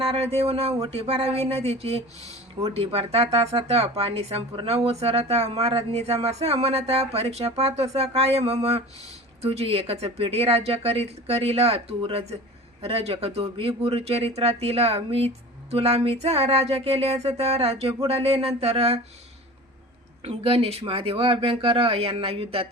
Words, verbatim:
नारळ देऊन ओटी भरावी नदीची, ओटी भरतात असत पाणी संपूर्ण ओसरत, महाराजनी जमास म्हणता परीक्षा पाहतोस कायम मम, तुझी एकच पिढी राज्य करीत करील तू रज रजक तो भी गुरुचरित्रातील, मी तुला मीच राजा केले असत राज्य बुडाले नंतर, गणेश महादेव अभ्यंकर यांना युद्धात